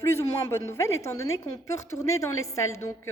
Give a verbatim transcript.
plus ou moins bonne nouvelle, étant donné qu'on peut retourner dans les salles. Donc,